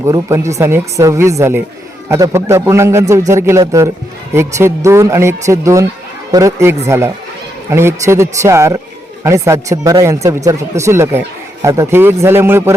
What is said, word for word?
गुरु पंचवीस आणि एक सव्वीस झाले. आता फक्त अपूर्णांकांचा विचार केला तर एक छेद दोन आणि एक छेद दोन परत एक झाला आणि एक छेद चार आणि सात छेद बारा यांचा विचार फक्त शिल्लक आहे. आता ते एक झाल्यामुळे परत